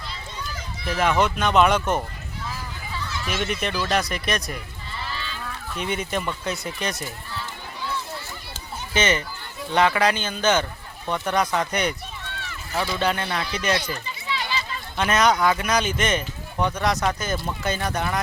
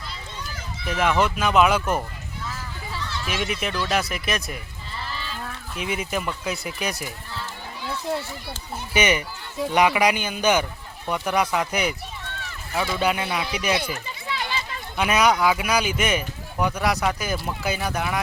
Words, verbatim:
કે દાહોદના બાળકો કેવી રીતે ડોડા શેકે છે, કેવી રીતે મકાઈ શેકે છે, તે લાકડાની અંદર પોતરા સાથે જ આ ડોડાને નાખી દે છે અને આ આગના લીધે પોતરા સાથે મકાઈના દાણા